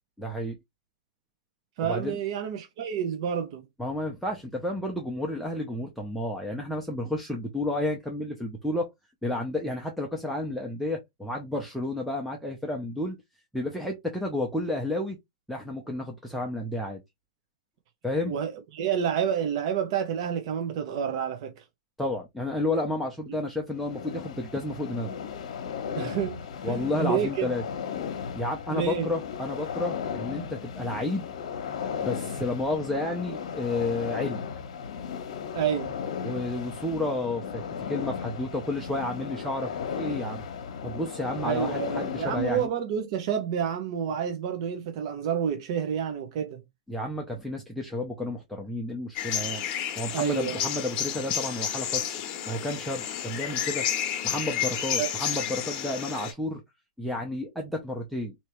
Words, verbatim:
ده حقيقي. وبعدين فيعني مش كويس برضه. ما هو ما ينفعش، انت فاهم برضو جمهور الاهلي جمهور طماع. يعني احنا مثلا بنخش البطوله ايا كان مين اللي في البطوله، بيبقى عندك يعني حتى لو كاس العالم للانديه ومعاك برشلونه بقى، معاك اي فرقه من دول، بيبقى في حته كده جوه كل اهلاوي، لا احنا ممكن ناخد كاس العالم للانديه عادي. فاهم؟ وهي اللاعيبه اللاعيبه بتاعت الاهلي كمان بتتغر على فكره. طبعا يعني اللي هو لا، امام عاشور ده انا شايف ان هو المفروض ياخد بالجزمه فوق دماغه. والله ليه العظيم كده؟ ثلاثه. يا عم انا ليه؟ بكره انا بكره ان انت تبقى لعيب بس لا مؤاخذه يعني آه علم ايوه. و- وصوره في في كلمه في حدوته، وكل شويه عامل لي شعرك في ايه يا عم؟ ما تبص يا عم على واحد ايوه حد يا شبه عم، هو يعني. برضه لسه شاب يا عم، وعايز برضه يلفت الانظار ويتشهر يعني وكده. يا عم كان في ناس كتير شباب وكانوا محترمين، ايه المشكله يعني؟ هو محمد أبو ايوه. محمد ابو تريكه ده طبعا هو حاله خاصه، ما هو كان شاب كان بيعمل كده. محمد بركات محمد بركات ده امام عاشور يعني قدك مرتين.